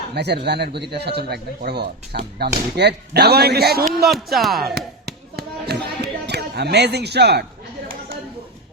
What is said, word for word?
ম্যাচের রানের গতিটা সচল রাখবেন। পরে বল ডাউন দ্য উইকেট, ডাবল সুন্দর চার, অ্যামেজিং শট।